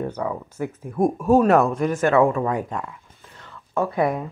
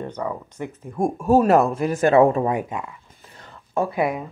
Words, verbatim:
years old, sixty. Who who knows? It just said an older white guy. Okay.